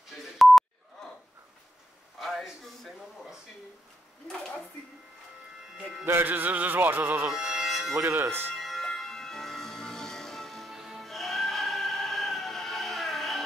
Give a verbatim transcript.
They said oh. I say no more. I see you. Yeah, I see you. No, just, just watch. Look at this.